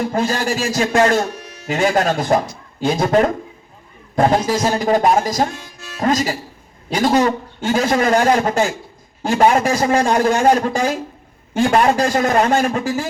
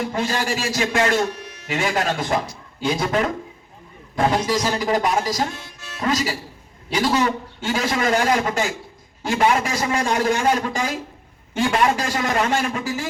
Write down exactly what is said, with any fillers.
పూజాగతి అని చెప్పాడు వివేకానంద స్వామి. ఏం చెప్పాడు? ప్రపంచ దేశాలంటే కూడా భారతదేశం పూజగతి. ఎందుకు? ఈ దేశంలో వేదాలు పుట్టాయి, ఈ భారతదేశంలో నాలుగు వేదాలు పుట్టాయి, ఈ భారతదేశంలో రామాయణం పుట్టింది,